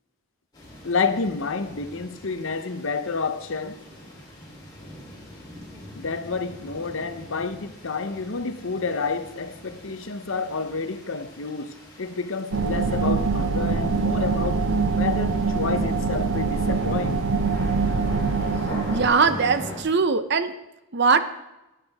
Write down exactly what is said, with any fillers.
Like the mind begins to imagine better options that were ignored, and by the time you know the food arrives, expectations are already confused. It becomes less about hunger and more about whether the choice itself will disappoint. Yeah, that's true. And what?